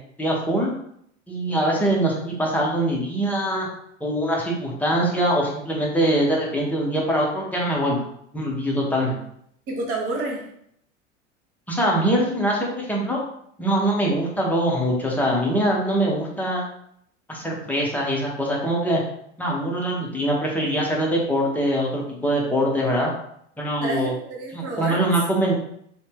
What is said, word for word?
estoy a full y a veces no sé si pasa algo en mi vida o una circunstancia o simplemente de repente de un día para otro ya no me voy, me olvido totalmente. Tipo, te aburre. O sea, a mí el gimnasio, por ejemplo, no, no me gusta luego mucho. O sea, a mí me da- no me gusta hacer pesas y esas cosas. Como que me aburro la rutina. Preferiría hacer el deporte, otro tipo de deporte, ¿verdad? ¿Sabes? Pero Deberías como, como es probar. lo más conveniente.